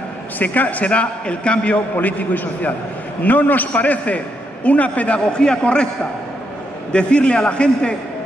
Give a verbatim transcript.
se, se da el cambio político y social. No nos parece una pedagogía correcta decirle a la gente